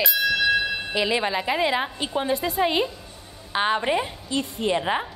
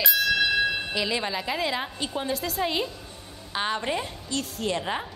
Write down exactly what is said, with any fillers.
Eleva la cadera y cuando estés ahí, abre y cierra.